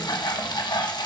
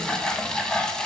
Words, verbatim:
(no speech)